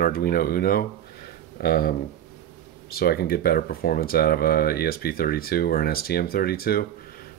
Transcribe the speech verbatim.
Arduino Uno, um, so I can get better performance out of a E S P thirty-two or an S T M thirty-two.